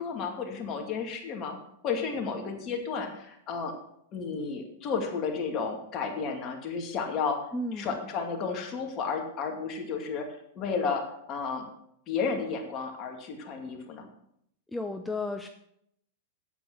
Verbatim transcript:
课吗？或者是某一件事吗？或者甚至某一个阶段，呃，你做出了这种改变呢？就是想要嗯。穿穿得更舒服，而而不是就是为了，呃，别人的眼光而去穿衣服呢？有的是